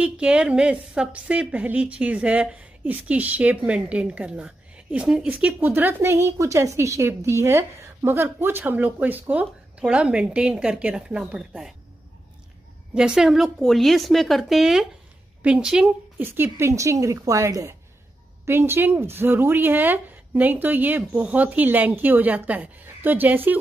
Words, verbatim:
Care में सबसे पहली चीज है इसकी शेप मेंटेन करना। इस, इसकी कुदरत ने ही कुछ ऐसी शेप दी है, मगर कुछ हम लोग को इसको थोड़ा मेंटेन करके रखना पड़ता है। जैसे हम लोग कोलियस में करते हैं पिंचिंग, इसकी पिंचिंग रिक्वायर्ड है, पिंचिंग जरूरी है, नहीं तो ये बहुत ही लैंकी हो जाता है। तो जैसी